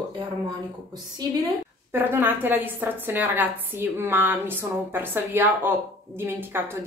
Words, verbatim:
e armonico possibile. Perdonate la distrazione ragazzi, ma mi sono persa via, ho dimenticato